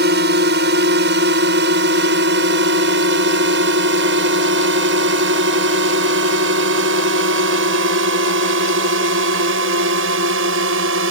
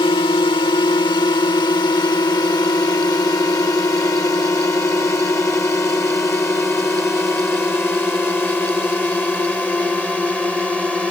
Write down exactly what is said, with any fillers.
(no speech)